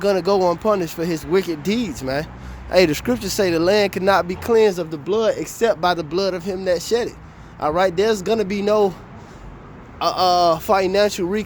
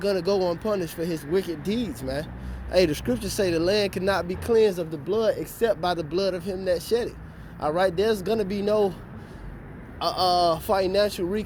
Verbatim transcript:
gonna go unpunished for his wicked deeds, man. Hey, the scriptures say the land cannot be cleansed of the blood except by the blood of him that shed it. All right, there's gonna be no uh, uh, financial recourse